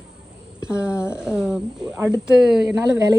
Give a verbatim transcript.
அடுத்து என்னால் வேலை